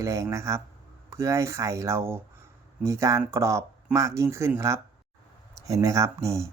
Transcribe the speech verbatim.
แรงนะครับเพื่อให้ไข่เรามีการกรอบมากยิ่งขึ้นครับเห็นไหมครับนี่